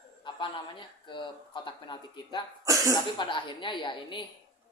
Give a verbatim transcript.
apa namanya ke kotak penalti kita, tapi pada akhirnya ya ini